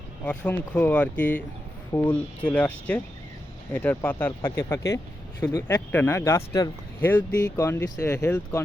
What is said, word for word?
অসংখ্য আর কি ফুল চলে আসছে এটার পাতার ফাঁকে ফাঁকে। শুধু একটা না, গাছটার হেলদি কন্ডিশন হেলথ